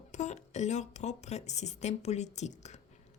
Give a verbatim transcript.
leur propre système politique.